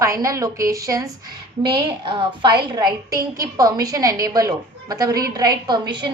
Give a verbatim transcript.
final locations में file writing की permission enable हो, मतलब रीड राइट परमिशन